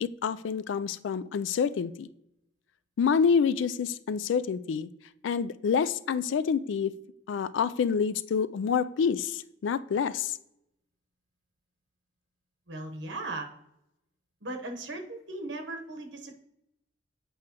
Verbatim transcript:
it often comes from uncertainty. Money reduces uncertainty, and less uncertainty uh, often leads to more peace, not less. Well, yeah, but uncertainty never fully disappears.